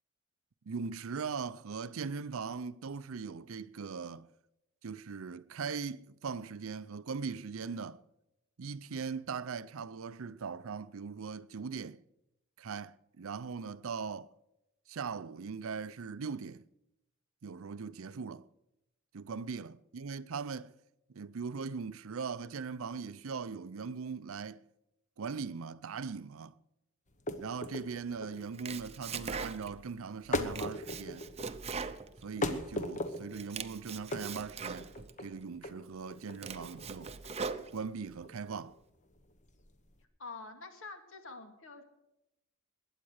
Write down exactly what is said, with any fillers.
泳池啊和健身房都是有这个，就是开放时间和关闭时间的。一天大概差不多是早上，比如说九点开，然后呢到下午应该是六点，有时候就结束了，就关闭了。因为他们，呃，比如说泳池啊和健身房也需要有员工来管理嘛、打理嘛。然后这边的员工呢，他都是按照正常的上下班儿时间，所以就随着员工的正常上下班儿时间，这个泳池和健身房就关闭和开放。哦，那像这种，譬如